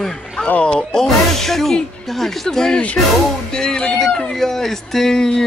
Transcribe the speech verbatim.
Oh, oh shoot! Gosh, dang! Oh, dang! Look at the curly eyes! Dang!